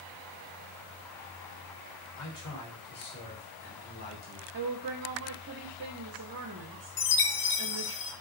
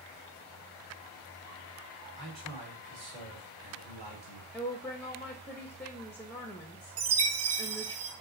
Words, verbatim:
I try to serve and enlighten. I will bring all my pretty things and ornaments, and the